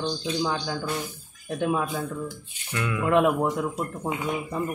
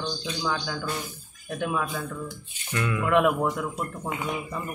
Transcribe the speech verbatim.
చెడు మాట్లాడరు ఎట్ట మాట్లాడరు గొడవలో పోతారు కొట్టుకుంటారు